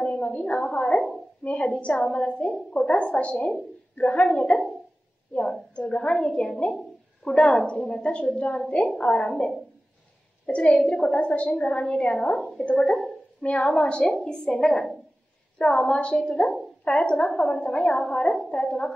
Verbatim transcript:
මගින් ආහාර මේ හැදිච්ච ආමලසේ කොටස් වශයෙන් ග්‍රහණයට යනවා. ඒ ග්‍රහණය කියන්නේ කුඩාන්ත්‍රය නැත්නම් ශුද්ධාන්ත්‍රයේ ආරම්භය. එතකොට මේ විදිහට කොටස් වශයෙන් ග්‍රහණයට යනවා. එතකොට මේ ආමාශය හිස් වෙන්න ගන්නවා. ඒ ආමාශය තුල පැය තුනක් පමණ තමයි ආහාර පැය තුනක්